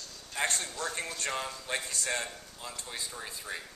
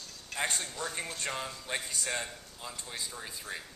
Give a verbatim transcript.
actually working with John, like he said, on Toy Story three.